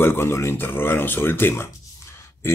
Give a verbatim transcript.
cuando lo interrogaron sobre el tema.